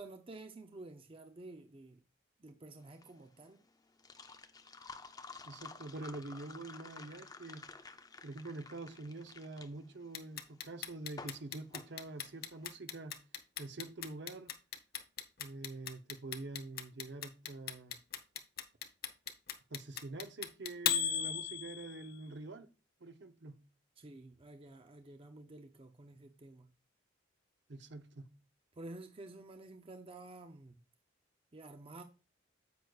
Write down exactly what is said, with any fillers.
No te dejes influenciar de, de, del personaje como tal. Exacto, pero lo que yo voy más allá es que, por ejemplo, en Estados Unidos se da mucho estos casos de que si tú escuchabas cierta música en cierto lugar, eh, te podían llegar hasta, hasta asesinar si es que la música era del rival, por ejemplo. Sí, allá, allá era muy delicado con ese tema. Exacto. Por eso es que esos manes siempre andaban eh, armados